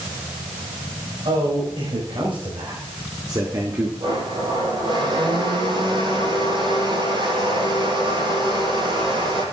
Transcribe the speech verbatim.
Oh, if it comes to that, said Van Coop.